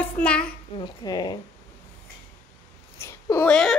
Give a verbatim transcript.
Okay. Well.